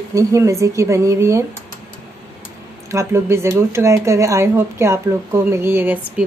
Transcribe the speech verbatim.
इतनी ही मज़े की बनी हुई है। आप लोग भी ज़रूर ट्राई करें। आई होप कि आप लोग को मेरी ये रेसिपी